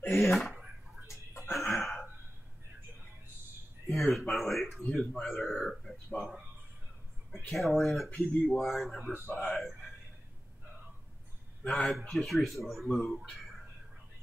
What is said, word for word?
And here's my way. Here's my other Apex bottle. A Catalina P B Y number five. Now I've just recently moved.